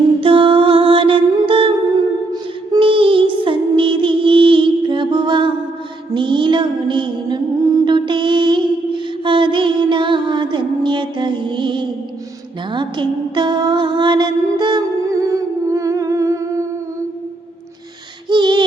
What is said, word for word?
ఎంతో ఆనందం నీ సన్నిధి ప్రభువా, నీలో నేనుండుటే అదే నా ధన్యతయే. నాకెంతో ఆనందం